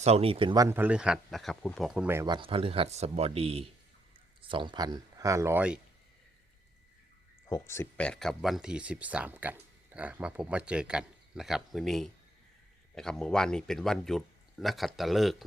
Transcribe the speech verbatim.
เสาร์นี้เป็นวันพฤหัสนะครับคุณพ่อคุณแม่วันพฤหัสบดีสองพันห้าร้อยหกสิบแปดครับวันที่สิบสามกันอ่ามาพบมาเจอกันนะครับมื้อนี้นะครับเมื่อวานนี้เป็นวันหยุดนักขัตฤกษ์